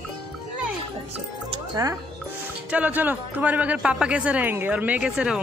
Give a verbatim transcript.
हाँ चलो चलो, तुम्हारे बगैर पापा कैसे रहेंगे और मैं कैसे रहूँगी।